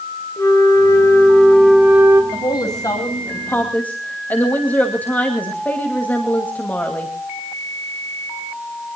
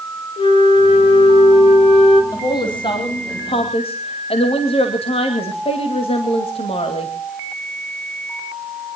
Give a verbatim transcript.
The whole is solemn and pompous, and the Windsor of the time has a faded resemblance to Marley.